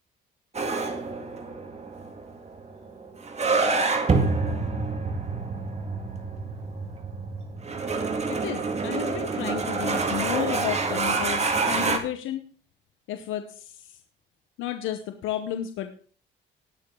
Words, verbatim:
Yes, management tries to make more of themselves to conservation efforts, not just the problems but